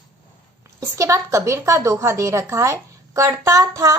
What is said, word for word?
इसके बाद कबीर का दोहा दे रखा है, करता था